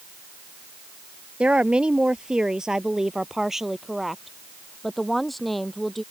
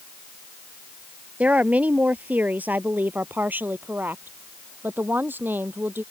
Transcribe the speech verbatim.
There are many more theories I believe are partially correct, but the ones named will do